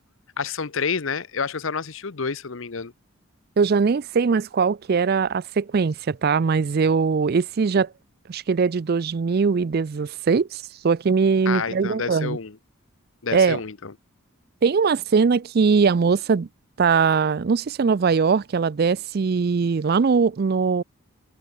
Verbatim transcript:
Acho que são três, né? Eu acho que eu só não assisti o dois, se eu não me engano. Eu já nem sei mais qual que era a sequência, tá? Mas eu. Esse já. Acho que ele é de dois mil e dezesseis. Estou aqui me, me Ah, então deve ser o perguntando. um. Deve ser É, um, então. tem uma cena que a moça tá. Não sei se é Nova York, ela desce lá no, no